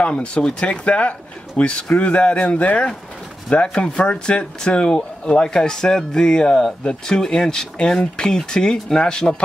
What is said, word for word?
common. So we take that, we screw that in there. That converts it to, like I said, the uh, the two inch N P T, National